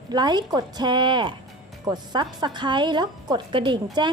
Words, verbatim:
ไลค์กดแชร์กด ซับสไครบ์ แล้วกดกระดิ่งแจ้ง